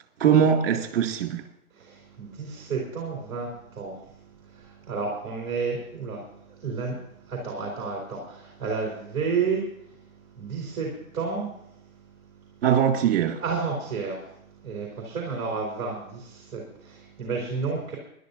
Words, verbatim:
Comment est-ce possible? dix-sept ans, vingt ans. Alors, on est. Oula. l'an- Attends, attends, attends. Elle avait dix-sept ans Avant-hier. avant-hier. Et l'année prochaine, on aura vingt, dix-sept. Imaginons que